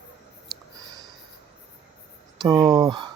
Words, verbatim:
তো